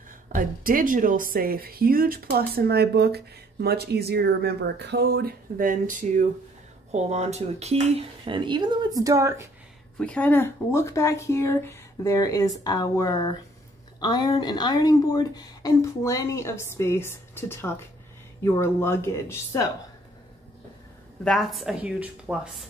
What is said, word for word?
A digital safe, huge plus in my book. Much easier to remember a code than to hold on to a key. And even though it's dark, if we kind of look back here, there is our iron and ironing board and plenty of space to tuck your luggage. So that's a huge plus